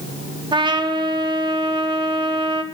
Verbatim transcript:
(no speech)